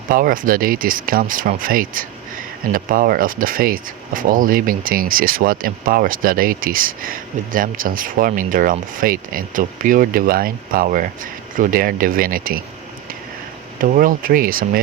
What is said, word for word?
Power of the deities comes from faith, and the power of the faith of all living things is what empowers the deities, with them transforming the realm of faith into pure divine power through their divinity. The World Tree is a